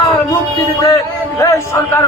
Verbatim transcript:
মুক্তি দিতে এই সরকার